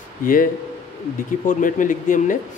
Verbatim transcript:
ये dickey format में लिख दी हमने।